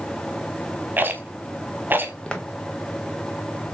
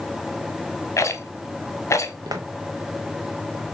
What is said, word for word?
(no speech)